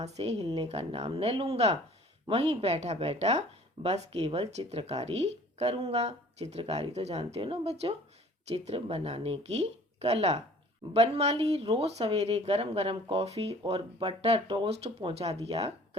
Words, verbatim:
से हिलने का नाम न लूँगा, वहीं बैठा बैठा बस केवल चित्रकारी करूँगा। चित्रकारी तो जानते हो ना बच्चों, चित्र बनाने की कला। बनमाली रोज सवेरे गरम गरम कॉफ़ी और बटर टोस्ट पहुँचा दिया